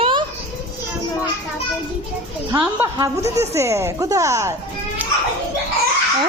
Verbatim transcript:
থাম বা হাগু দিতেছে কোথায়?